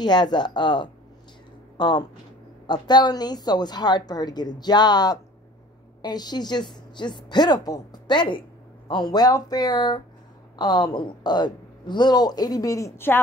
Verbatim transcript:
She has a, a, um, a felony, so it's hard for her to get a job. And she's just, just pitiful, pathetic, on welfare, um, a little itty-bitty child.